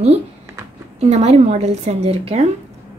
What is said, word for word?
இந்த மாதிரி மாடல் செஞ்சிருக்கேன்.